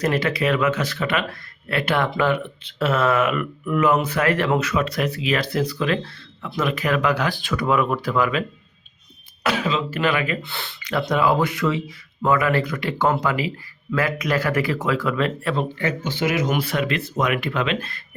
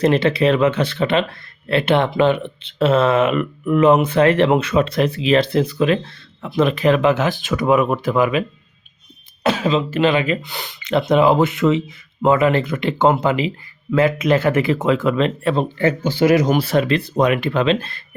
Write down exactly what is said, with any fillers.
এটা খের বা ঘাস কাটার, এটা আপনার লং সাইজ এবং শর্ট সাইজ গিয়ার চেঞ্জ করে আপনারা খের বা ঘাস ছোট বড় করতে পারবেন। এবং কেনার আগে আপনারা অবশ্যই মডার্ন এগ্রোটেক কোম্পানির ম্যাট লেখা দেখে ক্রয় করবেন এবং এক বছরের হোম সার্ভিস ওয়ারেন্টি পাবেন।